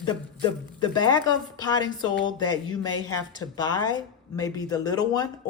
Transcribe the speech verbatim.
The, the, the bag of potting soil that you may have to buy, maybe the little one,